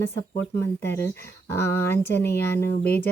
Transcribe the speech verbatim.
Support ಮಾಡ್ತಾರೆ. ಆಂಜನೇಯನು ಬೇಜಾರು